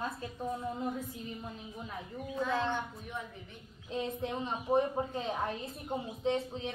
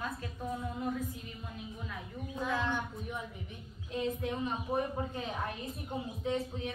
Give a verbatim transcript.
Más que todo no, no recibimos ninguna ayuda, un apoyo al bebé. Este, un apoyo porque ahí sí como ustedes pudieron